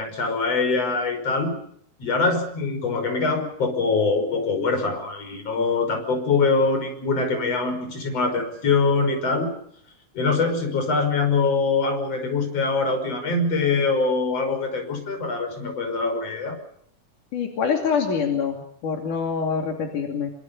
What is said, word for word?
echado a ella y tal, y ahora es como que me queda un poco, poco huérfano y no, tampoco veo ninguna que me llame muchísimo la atención y tal. Y no sé, si tú estás mirando algo que te guste ahora últimamente o algo que te guste, para ver si me puedes dar alguna idea. Sí, ¿cuál estabas viendo? Por no repetirme.